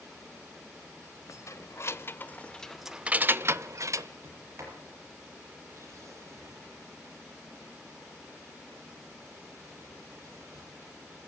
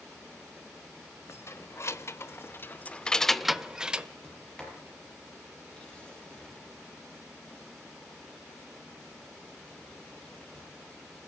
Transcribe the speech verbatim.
(no speech)